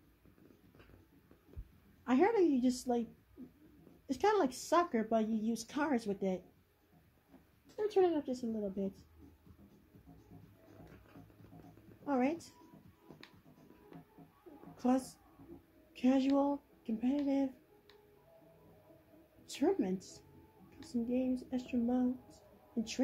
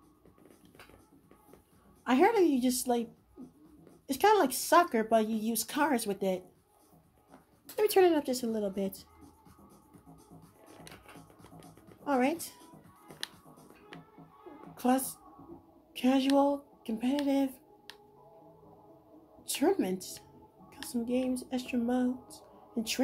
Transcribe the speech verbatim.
I heard that you just like, it's kind of like soccer, but you use cars with it. Let me turn it up just a little bit. Alright. Class, casual, competitive, tournaments, custom games, extra modes, and training.